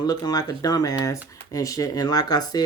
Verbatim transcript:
looking like a dumbass and shit. And like I said,